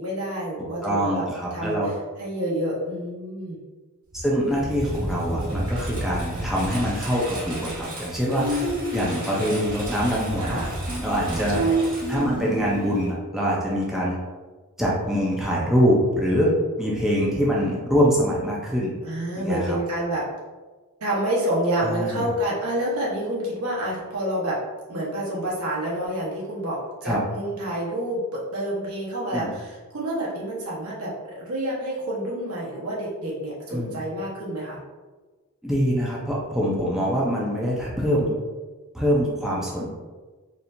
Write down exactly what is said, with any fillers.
ถูกต้องต้องครับทแล้วเราำให้เยอะๆอืมซึ่งหน้าที่ของเราอะมันก็คือการทำให้มันเข้ากับหูอะครับอย่างเช่นว่าอืมอย่างประเพณีรดน้ำดำหัวอะเราอาจจะใช่ถ้ามันเป็นงานบุญอะเราอาจจะมีการจัดมุมถ่ายรูปหรือมีเพลงที่มันร่วมสมัยมากขึ้นอาเหมือนเป็อย่างเงี้ยครับนการแบบทำให้สองอย่างใช่มันเข้ากันอาแล้วแบบนี้คุณคิดว่าอาพอเราแบบเหมือนผสมผสานแล้วเนาะอย่างที่คุณบอกจัดมุมครับถ่ายรูปปเติมเพลงเข้ามาแล้วอืมคุณว่าแบบนี้มันสามารถแบบเรียกให้คนรุ่นใหม่หรือว่าเด็กๆเนี่ยสอืม นใจมากขึ้นไหมคะดีนะครับเพราะผมผมมองว่ามันไม่ได้ทเพิ่มเพิ่มความสน